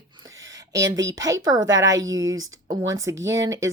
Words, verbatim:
And the paper that I used, once again, is